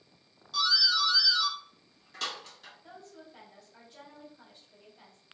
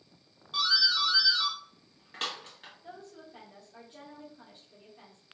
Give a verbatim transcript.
Those who offend us are generally punished for the offense.